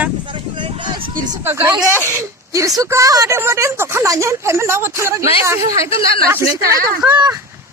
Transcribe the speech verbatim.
Kiri suka guys. Kiri suka ada modem tuh kan nanyain payment awat tangan. Nice, itu nah nice.